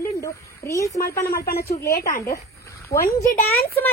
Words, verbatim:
reels ಮಲ್ಪನ ಮಲ್ಪನ ಚೂರ್ late and ಒಂಜಿ dance